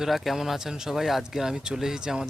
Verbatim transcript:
বন্ধুরা কেমন আছেন সবাই? আজকে আমি চলে এসেছি আমাদের